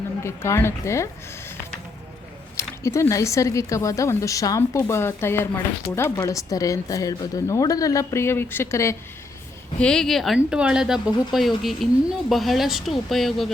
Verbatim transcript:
ನಮಗೆ ಕಾಣುತ್ತೆ. ಇದು ನೈಸರ್ಗಿಕವಾದ ಒಂದು ಶಾಂಪು ಬ ತಯಾರು ಮಾಡೋಕ್ಕೆ ಕೂಡ ಬಳಸ್ತಾರೆ ಅಂತ ಹೇಳ್ಬೋದು. ನೋಡಿದ್ರಲ್ಲ ಪ್ರಿಯ ವೀಕ್ಷಕರೇ, ಹೇಗೆ ಅಂಟ್ವಾಳದ ಬಹುಪಯೋಗಿ ಇನ್ನೂ ಬಹಳಷ್ಟು ಉಪಯೋಗಗಳು